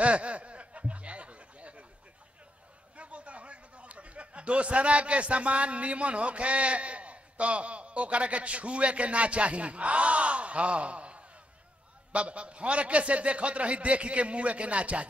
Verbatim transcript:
दूसरा के समान नीमन होखे तो ओकरा के छुए के ना चाहिए। हाँ बाबा फरके से देखत रही, देख के मुँह के ना चाहिए।